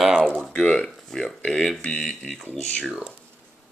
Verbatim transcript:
Now we're good. We have A and B equals zero.